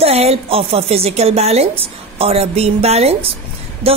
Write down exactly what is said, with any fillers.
the help of a physical balance or a beam balance. The